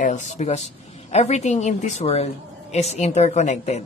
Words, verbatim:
else, because everything in this world is interconnected.